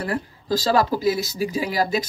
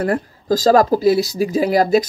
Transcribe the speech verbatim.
तो सब आपको प्लेलिस्ट दिख जाएंगे, आप देख